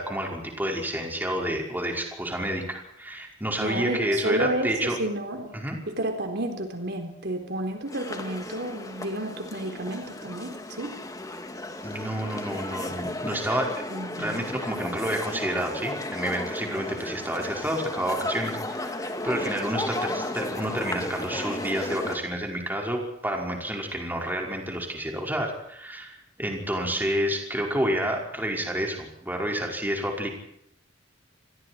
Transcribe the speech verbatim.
como algún tipo de licencia o de, o de excusa médica. No sabía Claro, y que no eso era, solo de eso, hecho, sino ujú, el tratamiento también. Te ponen tu tratamiento, digamos, tus medicamentos también, ¿sí? no, no, no, no, no estaba, realmente no, como que nunca lo había considerado, ¿sí? En mi mente simplemente pues si estaba desertado, sacaba vacaciones, pero al final uno, está, ter- ter- uno termina sacando sus días de vacaciones, en mi caso, para momentos en los que no realmente los quisiera usar. Entonces, creo que voy a revisar eso, voy a revisar si eso aplica